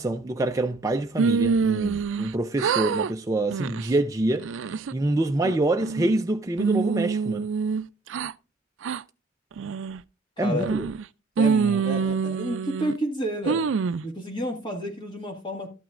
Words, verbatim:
do cara que era um pai de família, um, um professor, uma pessoa assim, dia a dia, e um dos maiores reis do crime do Novo México, mano. É muito. É, é, é, não tem o que dizer, né? Eles conseguiram fazer aquilo de uma forma